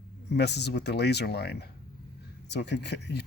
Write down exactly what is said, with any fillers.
messes with the laser line. So it can, you